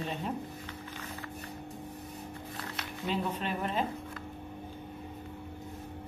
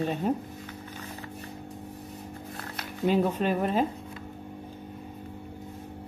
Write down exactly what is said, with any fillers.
है, mango flavour है।